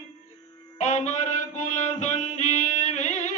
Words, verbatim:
अमर कुल संजीवी